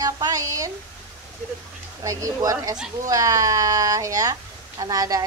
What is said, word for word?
Ngapain? Lagi buat es buah ya, karena ada